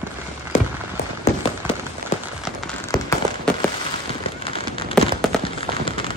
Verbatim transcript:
(no speech)